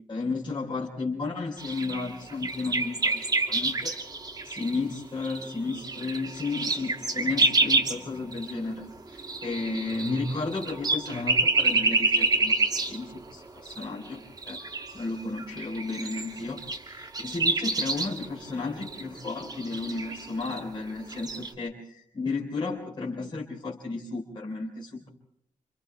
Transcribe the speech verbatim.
Eh, invece la parte buona mi sembra che sono pienamente sinistra, sinistri, sì, sì, sinistri, qualcosa del genere. E mi ricordo perché poi sono andato a fare delle ricerche su questo personaggio, perché non lo conoscevo bene neanche io. E si dice che è uno dei personaggi più forti dell'universo Marvel, nel senso che addirittura potrebbe essere più forte di Superman, che Superman